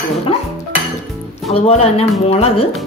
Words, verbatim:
കൊടുക്കണം. അതുപോലെ തന്നെ മുളക്